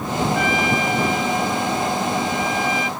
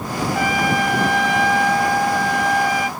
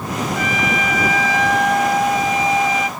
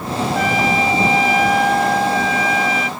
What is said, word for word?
(no speech)